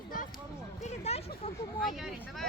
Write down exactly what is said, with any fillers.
Передачу как у